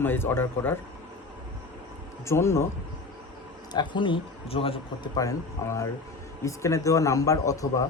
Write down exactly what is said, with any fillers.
customise order করার জন্য এখনই যোগাযোগ করতে পারেন আমার স্ক্রিনে দেওয়া নাম্বার অথবা